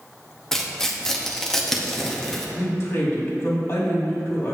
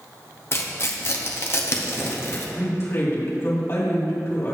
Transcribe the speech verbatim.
We traded from island to island.